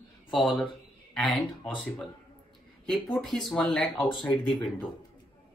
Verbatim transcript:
fall, and ossible. He put his one leg outside the window.